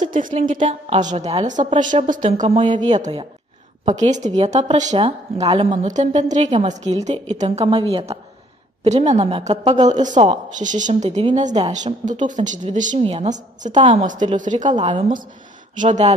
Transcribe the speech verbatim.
Pasitikslinkite, ar žodelis apraše bus tinkamoje vietoje. Pakeisti vietą apraše galima nutempiant reikiamą skiltį į tinkamą vietą. Primename, kad pagal I S O šeši šimtai devyniasdešimt du tūkstančiai dvidešimt vienas citavimo stiliaus reikalavimus žodelį